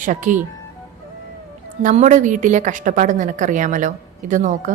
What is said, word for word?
ഷക്കി, നമ്മുടെ വീട്ടിലെ കഷ്ടപ്പാട് നിനക്കറിയാമല്ലോ. ഇത് നോക്ക്,